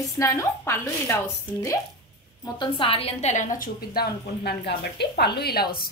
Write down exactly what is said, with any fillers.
ఇస్తున్నాను. పళ్ళు ఇలా వస్తుంది. మొత్తం సారీ అంతా ఎలా చూపిద్దాం అనుకుంటున్నాను కాబట్టి పళ్ళు ఇలా వస్తుంది.